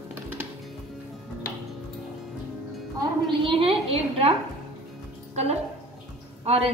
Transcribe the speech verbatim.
और हम लिए हैं एक ड्रॉप कलर ऑरेंज।